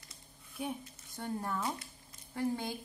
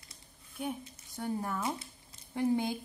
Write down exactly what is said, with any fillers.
Okay, so now we'll make